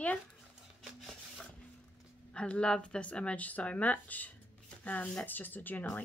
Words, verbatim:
Yeah, I love this image so much. Um, that's just a journaling